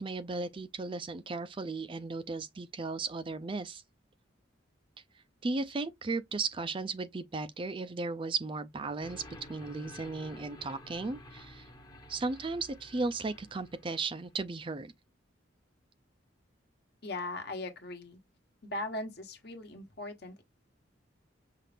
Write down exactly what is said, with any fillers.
my ability to listen carefully and notice details others miss. Do you think group discussions would be better if there was more balance between listening and talking? Sometimes it feels like a competition to be heard. Yeah, I agree. Balance is really important